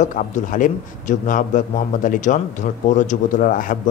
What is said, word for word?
আব্দুল হালিম, যুগ্ম আহ্বায়ক মোহাম্মদ আলী জন, পৌর যুবদলের আহ্বায়ক